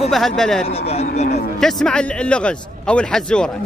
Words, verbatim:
بهالبلد تسمع اللغز او الحزوره.